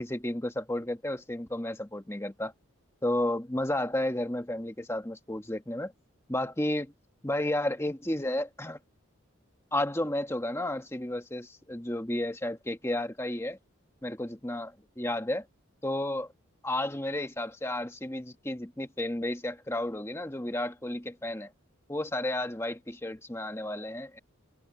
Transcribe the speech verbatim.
किसी टीम को सपोर्ट करता है उस टीम को मैं सपोर्ट नहीं करता। तो मजा आता है घर में फैमिली के साथ में स्पोर्ट्स देखने में। बाकी भाई यार एक चीज है, आज जो मैच होगा ना आरसीबी वर्सेस जो भी है, शायद केकेआर का ही है मेरे को जितना याद है, तो आज मेरे हिसाब से आरसीबी की जितनी फैन बेस या क्राउड होगी ना, जो विराट कोहली के फैन है, वो सारे आज व्हाइट टी शर्ट्स में आने वाले हैं।